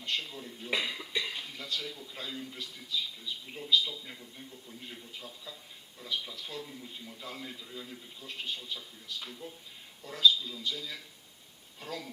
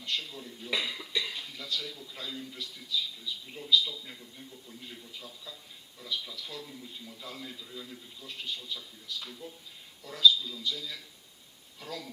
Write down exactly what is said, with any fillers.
naszego regionu i dla całego kraju inwestycji, to jest budowy stopnia wodnego poniżej Włocławka oraz platformy multimodalnej w rejonie Bydgoszczy, Solca Kujawskiego oraz urządzenie promu